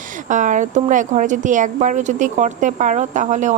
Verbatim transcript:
আর তোমরা ঘরে যদি একবার যদি করতে পারো তাহলে